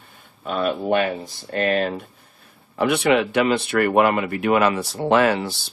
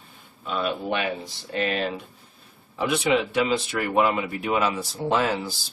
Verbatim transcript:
uh, lens. And I'm just going to demonstrate what I'm going to be doing on this lens